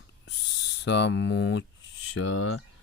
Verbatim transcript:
समुच्चय